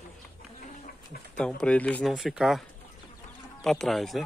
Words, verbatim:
Então, para eles não ficar para trás, né?